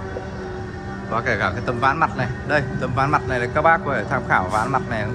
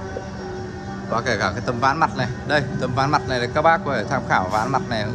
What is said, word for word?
Và kể cả cái tấm ván mặt này, đây tấm ván mặt này là các bác có thể tham khảo ván mặt này.